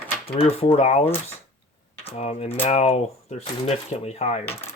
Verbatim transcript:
three or four dollars, um, and now they're significantly higher.